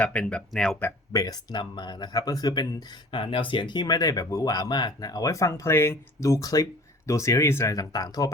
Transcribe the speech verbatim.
จะเป็นแบบแนวแบบเบสนำมานะครับก็คือเป็นแนวเสียงที่ไม่ได้แบบหวือหวามากนะเอาไว้ฟังเพลงดูคลิปดูซีรีส์อะไรต่างๆทั่วไป